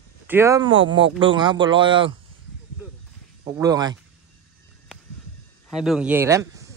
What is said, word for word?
Tía một một đường hả bò lôi ơi? Một đường. Một đường này. Hai đường về lắm.